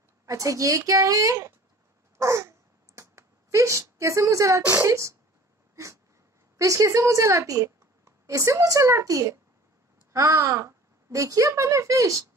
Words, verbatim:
अच्छा ये क्या है? फिश। कैसे मुंह चलाती है फिश? फिश कैसे मुंह चलाती है? ऐसे मुंह चलाती है। हाँ देखिए अपन ने फिश।